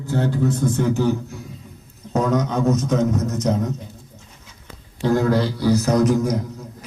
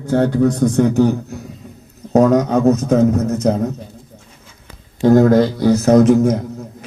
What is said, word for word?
charitable society ഓണ ആഘോഷത്തോടനുബന്ധിച്ചാണ് ഞങ്ങളുടെ ഈ സൗജന്യ